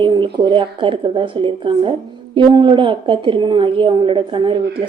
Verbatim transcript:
இவங்களுக்கு ஒரு அக்கா இருக்கிறதா சொல்லியிருக்காங்க. இவங்களோட அக்கா திருமணம் ஆகி அவங்களோட கணவர் வீட்டில்